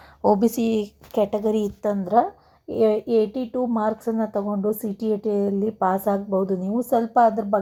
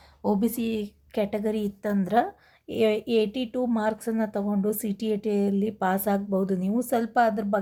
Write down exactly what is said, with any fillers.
O B C category ಇತ್ತಂದ್ರೆ eighty to ಮಾರ್ಕ್ಸನ್ನು ತಗೊಂಡು C T A ಟಿಯಲ್ಲಿ pass ಆಗ್ಬೋದು ನೀವು. ಸ್ವಲ್ಪ ಅದ್ರ ಬಗ್ಗೆ